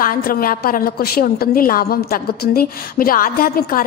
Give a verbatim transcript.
సాయంత్రం వ్యాపారంలో కృషి ఉంటుంది, లాభం తగ్గుతుంది. మీరు ఆధ్యాత్మిక